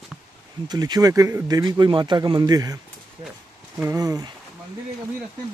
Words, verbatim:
तो लिखे हुए देवी कोई माता का मंदिर है। हाँ मंदिर है, कभी रास्ते में